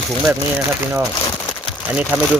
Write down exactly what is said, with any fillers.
ถุงแบบนี้นะครับพี่น้องอันนี้ทำให้ดู